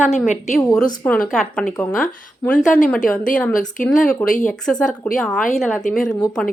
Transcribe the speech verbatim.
முல்தானி மெட்டி ஒரு ஸ்பூன் அளவுக்கு ஆட் பண்ணிக்கோங்க. முல்தானி மெட்டி வந்து நம்மளுக்கு ஸ்கின்ல இருக்கக்கூடிய எக்ஸஸாக இருக்கக்கூடிய ஆயில் எல்லாத்தையுமே ரிமூவ் பண்ணி